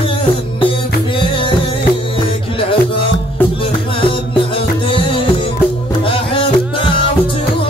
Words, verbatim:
فيك لعبة لما بنعطيك أحبة وتوفى